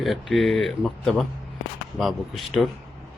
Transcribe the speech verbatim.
একটি মাকতাবা বা book store.